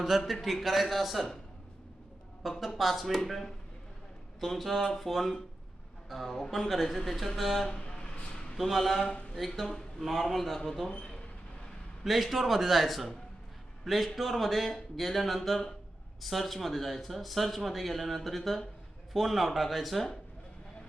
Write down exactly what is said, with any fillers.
जर ते ठीक करायचं असेल फक्त पाच मिनिटं तुमचा फोन ओपन करायचं. त्याच्यात तुम्हाला एकदम नॉर्मल दाखवतो. प्ले स्टोअरमध्ये जायचं. प्ले स्टोअरमध्ये गेल्यानंतर सर्चमध्ये जायचं. सर्चमध्ये गेल्यानंतर इथं फोन नाव टाकायचं.